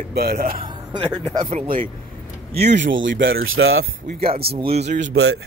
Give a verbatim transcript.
but uh, they're definitely usually better stuff. We've gotten some losers, but